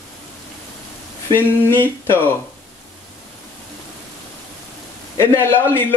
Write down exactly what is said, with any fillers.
Finito. E nell'olio